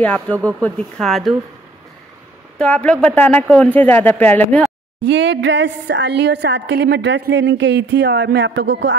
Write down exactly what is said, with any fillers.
आप लोगों को दिखा दूँ, तो आप लोग बताना कौन से ज़्यादा प्यारे लग रहे हैं। ये ड्रेस अली और साथ के लिए मैं ड्रेस लेने गई थी और मैं आप लोगों को